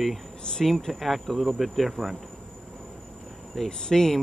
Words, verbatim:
They seem to act a little bit different. They seem